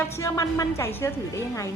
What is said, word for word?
เชื่อมั่นมั่นใจเชื่อถือได้ยังไง